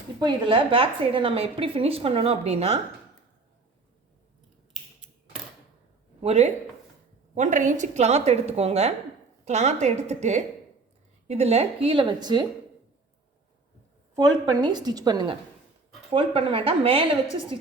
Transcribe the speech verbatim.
இப்போ இதில் பேக் சைடை நம்ம எப்படி ஃபினிஷ் பண்ணணும் அப்படின்னா ஒரு ஒன்றரை இன்ச்சு கிளாத் எடுத்துக்கோங்க. கிளாத்தை எடுத்துட்டு இதில் கீழே வச்சு ஃபோல்ட் பண்ணி ஸ்டிச் பண்ணுங்கள். ஃபோல்ட் பண்ண வேண்டாம், மேலே வச்சு ஸ்டிச்